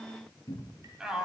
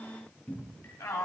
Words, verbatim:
(no speech)